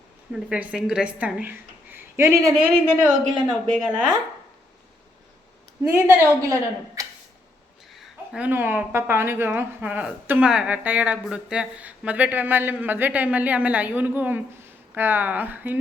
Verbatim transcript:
ನೋಡಿ ಫ್ರೆಂಡ್ಸ್ ಹೆಂಗೆ ರೈಸ್ತಾನೆ. ಇವ ನೀನು ನೀರಿಂದನೇ ಹೋಗಿಲ್ಲ ನಾವು ಬೇಗಲ್ಲ, ನೀರಿಂದನೇ ಹೋಗಿಲ್ಲ ನಾನು. ಅವನು ಪಾಪ ಅವನಿಗೂ ತುಂಬ ಟಯರ್ಡ್ ಆಗಿಬಿಡುತ್ತೆ ಮದುವೆ ಟೈಮಲ್ಲಿ ಮದುವೆ ಟೈಮಲ್ಲಿ ಆಮೇಲೆ ಇವನಿಗೂ